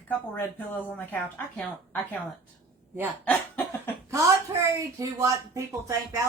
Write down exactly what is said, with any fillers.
A couple red pillows on the couch. I count. I count it. Yeah. Contrary to what people think, that